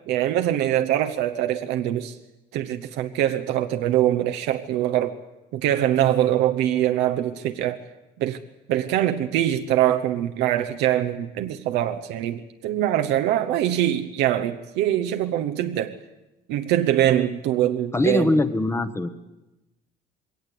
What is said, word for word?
يعني مثلا إذا تعرفت على تاريخ الأندلس تبدأ تفهم كيف انتقلت العلوم من الشرق للغرب، وكيف النهضة الأوروبية ما بدت فجأة، بل, بل كانت نتيجة تراكم معرفي جاي من عدة حضارات. يعني المعرفة ما, ما هي شيء جامد، هي شبكة ممتدة ممتدة بين الدول خليني بين. أقول لك بالمناسبة،